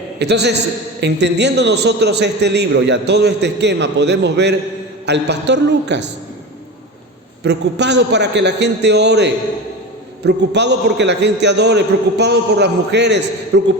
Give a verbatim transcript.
Entonces, entendiendo nosotros este libro y a todo este esquema, podemos ver al pastor Lucas, preocupado para que la gente ore, preocupado porque la gente adore, preocupado por las mujeres, preocupado